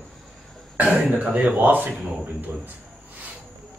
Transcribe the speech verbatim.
இந்த கதையை வாசிக்கணும் அப்படின்னு தோணுச்சு.